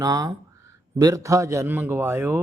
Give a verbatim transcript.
ਨਾ ਬਿਰਥਾ ਜਨਮ ਗਵਾਇਓ।